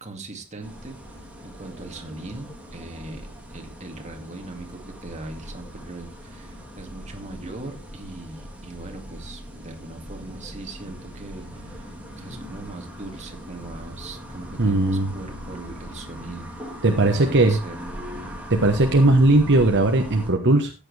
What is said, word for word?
consistente en cuanto al sonido. eh, el, el rango dinámico que te da el sample rate es mucho mayor y, y bueno, pues de alguna forma sí siento que, que es como más dulce, como más, como que tiene más Mm, cuerpo el, el sonido. ¿te parece Puede que, ser. te parece que es más limpio grabar en, en Pro Tools?